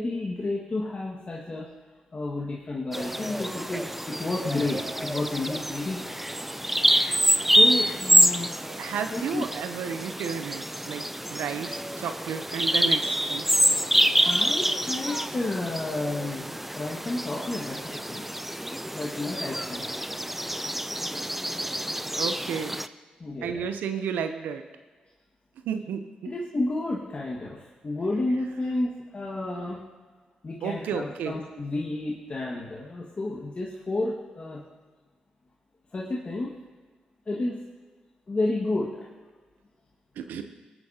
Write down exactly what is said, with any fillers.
Very great to have such a uh, different variety. It, it, it was great. It was indeed very. So, um, have you ever eaten like rice, chocolate, and then egg? I tried uh, rice and chocolate, but not ice cream. Okay. Yeah. And you're saying you liked it. It is good, kind of. Good in the sense, uh, we can Okay, have some okay. sweet and uh, so just for uh, such a thing, it is very good.